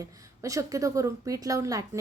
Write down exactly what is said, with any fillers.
पण शक्यतो करून पीठ लावून लाटणे